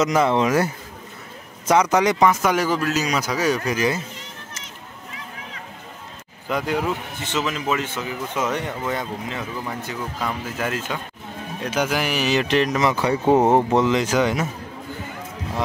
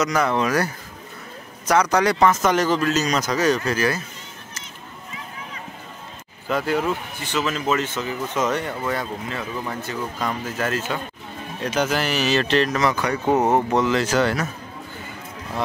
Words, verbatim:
ना हो भने चार तले पाँच तलेको बिल्डिङमा छ के यो फेरि है साथीहरु। चिसो पनि बढिसकेको छ है। अब यहाँ घुम्नेहरुको मान्छेको काम चाहिँ जारी छ। यता चाहिँ यो टेन्टमा खै को हो बोल्दै छ हैन।